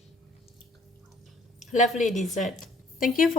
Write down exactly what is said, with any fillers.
Lovely dessert. Thank you for